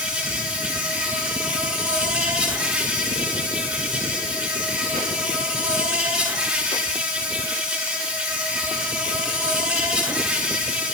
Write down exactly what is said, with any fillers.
(no speech)